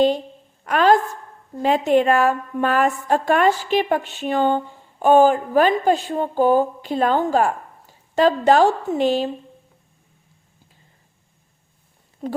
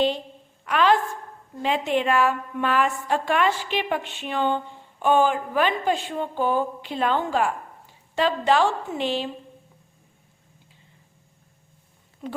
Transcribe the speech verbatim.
आज मैं तेरा मांस आकाश के पक्षियों और वन पशुओं को खिलाऊंगा। तब दाऊद ने